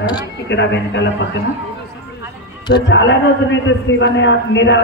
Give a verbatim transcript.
ఇక్కడ వెనకాల పక్కన. సో చాలా రోజులైతే శ్రీవని నిరా